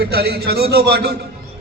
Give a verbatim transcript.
పెట్టాలి. చదువుతో పాటు